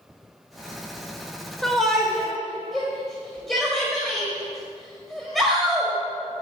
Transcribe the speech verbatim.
(no speech)